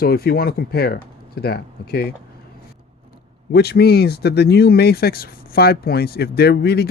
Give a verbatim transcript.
So if you want to compare to that, okay, which means that the new Mafex five points, if they're really